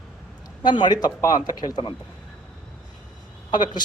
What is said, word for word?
ನಾನು ಮಾಡಿ ತಪ್ಪಾ ಅಂತ ಕೇಳ್ತಾನಂತೆ. ಆಗ ಕೃಷ್ಣ